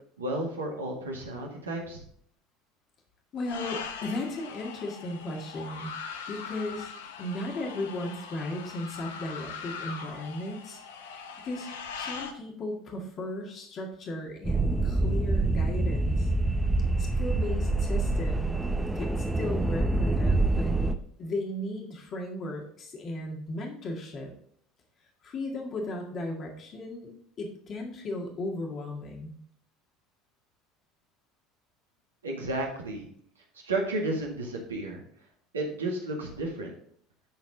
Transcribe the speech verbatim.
well for all personality types? Well, that's an interesting question because not everyone thrives in self directed environments. Because some people prefer structure and clear guidance. Skill based system can still work for them, but they need frameworks and mentorship. Freedom without direction, it can feel overwhelming. Exactly. Structure doesn't disappear, it just looks different.